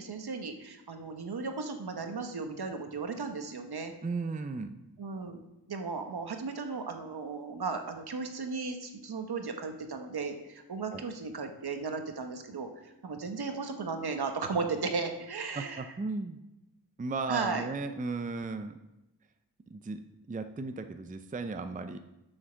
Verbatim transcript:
先生にあの二の腕細くまでありますよみたいなこと言われたんですよね。うん。うん、でも、もう始めたのあのがあの教室にその当時は通ってたので、音楽教室に通って習ってたんですけど、なんか全然細くなんねえなとか思ってて。うん。まあはい。ね、うーん。じやってみたけど、実際にはあんまり